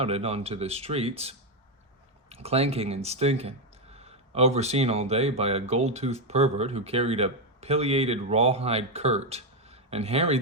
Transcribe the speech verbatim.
onto the streets, clanking and stinking, overseen all day by a gold-toothed pervert who carried a pileated rawhide Kurt and harried